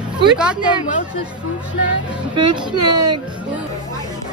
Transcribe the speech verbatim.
Fruit snacks. Got the Welch's fruit snacks. Fruit snacks.